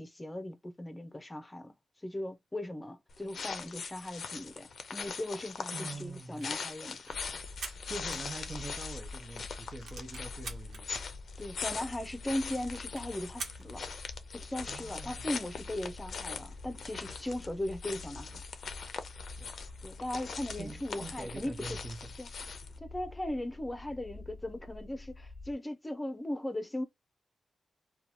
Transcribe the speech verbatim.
写了一部分的人格伤害了，所以就为什么最后犯人就伤害了这女人，因为最后剩下的就是一个小男孩人。这小男孩从头到尾就没有出现过，一直到最后一幕。对，小男孩是中间就是大家以为他死了，他消失了，他父母是被人伤害了，但其实凶手就是这个小男孩。对，大家看着人畜无害，肯定不是对，就大家看着人畜无害的人格，怎么可能就是就是这最后幕后的凶